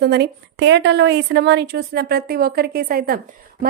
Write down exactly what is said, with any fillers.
వస్తుందని థియేటర్లో ఈ సినిమాని చూసిన ప్రతి ఒక్కరికి సైతం